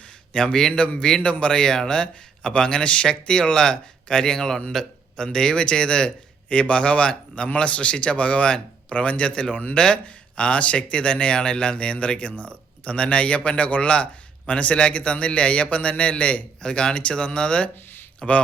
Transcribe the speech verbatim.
ഞാൻ വീണ്ടും വീണ്ടും പറയുകയാണ്. അപ്പോൾ അങ്ങനെ ശക്തിയുള്ള കാര്യങ്ങളുണ്ട്. അപ്പം ദയവ് ചെയ്ത് ഈ ഭഗവാൻ, നമ്മളെ സൃഷ്ടിച്ച ഭഗവാൻ പ്രപഞ്ചത്തിലുണ്ട്. ആ ശക്തി തന്നെയാണ് എല്ലാം നിയന്ത്രിക്കുന്നത്. ഇപ്പം തന്നെ അയ്യപ്പൻ്റെ കൊള്ള മനസ്സിലാക്കി തന്നില്ലേ? അയ്യപ്പൻ തന്നെയല്ലേ അത് കാണിച്ചു തന്നത്? അപ്പോൾ